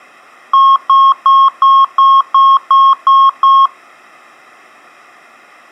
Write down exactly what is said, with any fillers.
(no speech)